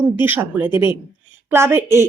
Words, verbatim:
দিশা বলে দেবে। ক্লাবের এই